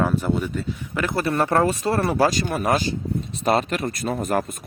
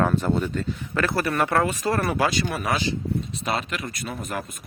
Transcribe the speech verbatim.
заводити. Переходимо на праву сторону, бачимо наш стартер ручного запуску.